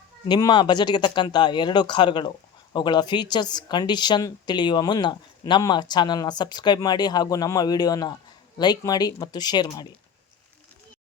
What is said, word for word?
ನಿಮ್ಮ ಬಜೆಟ್ಗೆ ತಕ್ಕಂಥ ಎರಡು ಕಾರುಗಳು, ಅವುಗಳ ಫೀಚರ್ಸ್, ಕಂಡೀಷನ್ ತಿಳಿಯುವ ಮುನ್ನ ನಮ್ಮ ಚಾನಲ್ನ ಸಬ್ಸ್ಕ್ರೈಬ್ ಮಾಡಿ ಹಾಗೂ ನಮ್ಮ ವಿಡಿಯೋನ ಲೈಕ್ ಮಾಡಿ ಮತ್ತು ಶೇರ್ ಮಾಡಿ.